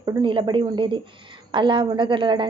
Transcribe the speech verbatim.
ఎప్పుడు నిలబడి ఉండేది. అలా ఉండగలగడానికి